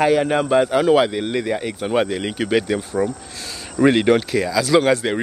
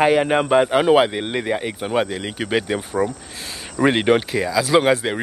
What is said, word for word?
higher numbers. I don't know where they lay their eggs and where they'll incubate them from. Really don't care, as long as they're